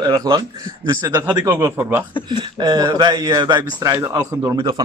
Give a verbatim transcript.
erg lang. Dus uh, dat had ik ook wel verwacht. Uh, wij, uh, wij bestrijden Algen door middel van